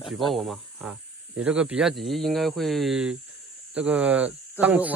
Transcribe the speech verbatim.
举报我嘛啊！你这个比亚迪应该会这个当时。